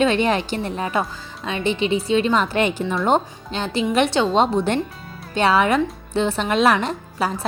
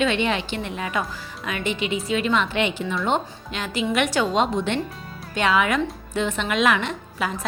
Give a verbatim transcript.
വഴി അയക്കുന്നില്ല കേട്ടോ, D T D C വഴി മാത്രമേ അയക്കുന്നുള്ളൂ. തിങ്കൾ, ചൊവ്വ, ബുധൻ, വ്യാഴം ദിവസങ്ങളിലാണ് പ്ലാൻസ്